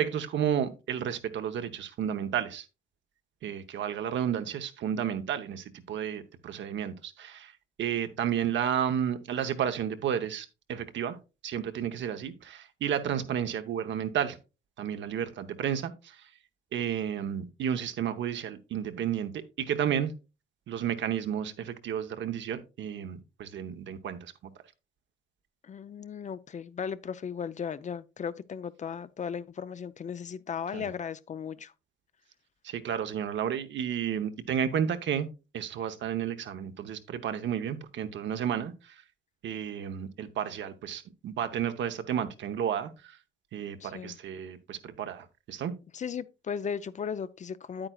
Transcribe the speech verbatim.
aspectos como el respeto a los derechos fundamentales, eh, que valga la redundancia, es fundamental en este tipo de, de procedimientos. Eh, también la, mm, la separación de poderes efectiva, siempre tiene que ser así, y la transparencia gubernamental, también la libertad de prensa, eh, y un sistema judicial independiente, y que también los mecanismos efectivos de rendición y pues de, de cuentas como tal. Mm, ok, vale, profe, igual ya, ya creo que tengo toda, toda la información que necesitaba, le Claro. agradezco mucho. Sí, claro, señora Laure, y, y tenga en cuenta que esto va a estar en el examen, entonces prepárese muy bien porque dentro de una semana eh, el parcial pues va a tener toda esta temática englobada eh, para que Sí, esté pues preparada. ¿Listo? sí, sí, pues de hecho por eso quise como